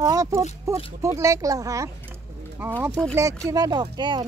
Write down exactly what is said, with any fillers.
อ๋อพุทธพุทธพุทธเล็กเหรอคะอ๋อพุทธเล็กคิดว่าดอกแก้ว